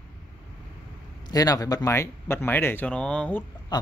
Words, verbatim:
Thế nào phải bật máy, bật máy để cho nó hút ẩm